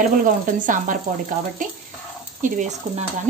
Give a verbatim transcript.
అవైలబుల్గా ఉంటుంది సాంబార్ పొడి కాబట్టి ఇది వేసుకున్నా కానీ